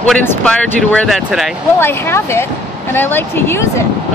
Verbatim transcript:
What inspired you to wear that today? Well, I have it, and I like to use it.